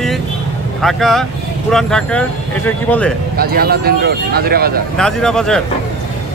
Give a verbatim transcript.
ঢাকা পুরান ঢাকার এটা কি বলে কাজী আলাউদ্দিন রোড নাজিরা বাজার নাজিরা বাজার